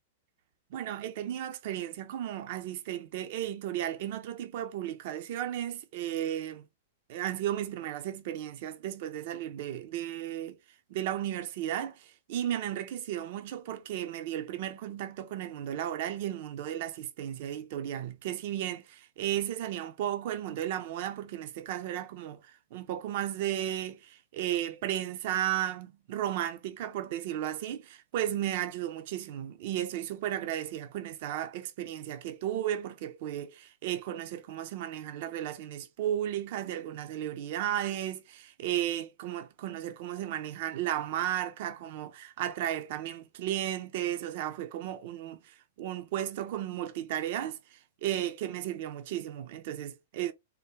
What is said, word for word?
Bueno, he tenido experiencia como asistente editorial en otro tipo de publicaciones. Eh, han sido mis primeras experiencias después de salir de, de, de la universidad y me han enriquecido mucho porque me dio el primer contacto con el mundo laboral y el mundo de la asistencia editorial, que si bien eh, se salía un poco del mundo de la moda, porque en este caso era como un poco más de eh, prensa romántica, por decirlo así, pues me ayudó muchísimo y estoy súper agradecida con esta experiencia que tuve porque pude eh, conocer cómo se manejan las relaciones públicas de algunas celebridades, eh, cómo- conocer cómo se maneja la marca, cómo atraer también clientes, o sea, fue como un, un puesto con multitareas eh, que me sirvió muchísimo. Entonces,